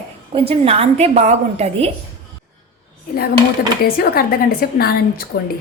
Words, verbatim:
కొంచెం నానితే బాగుంటుంది. ఇలాగ మూత పెట్టేసి ఒక అర్ధ గంట సేపు నాననించుకోండి.